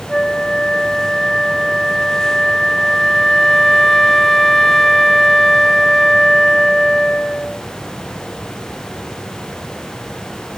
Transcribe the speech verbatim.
(no speech)